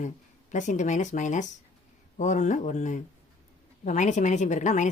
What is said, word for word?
plus into minus minus ஓர் ஒன்று ஒன்று இப்போ மைனஸ் மைனஸையும் பெருக்குனா மைனஸ்